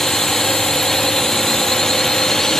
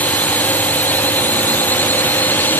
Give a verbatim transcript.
(no speech)